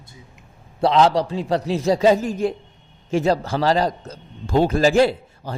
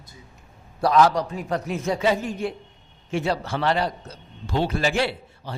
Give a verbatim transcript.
तो आप अपनी पत्नी से कह लीजिए कि जब हमारा भूख लगे